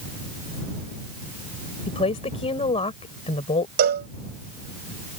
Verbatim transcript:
He placed the key in the lock and the bolt